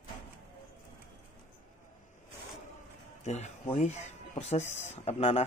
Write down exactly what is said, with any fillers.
Wahੀ proses अपनाना